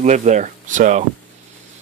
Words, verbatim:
live there. So